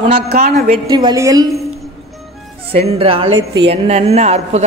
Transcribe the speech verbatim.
உனக்கான வெற்றி வழியில் சென்று அழைத்து என்னென்ன அற்புத